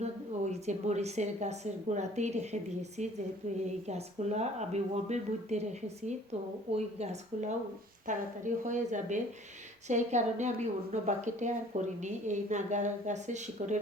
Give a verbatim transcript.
ওই যে মরিচের গাছের গোড়াতেই রেখে দিয়েছি, যেহেতু এই গাছগুলো আমি ওয়ামের মধ্যে রেখেছি, তো ওই গাছগুলোও তাড়াতাড়ি হয়ে যাবে, সেই কারণে আমি অন্য বাকেটে আর করিনি। এই নাগা গাছের শিকড়ের